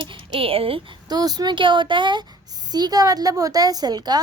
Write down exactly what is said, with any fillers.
A L, तो उसमें क्या होता है, सी का मतलब होता है सेल का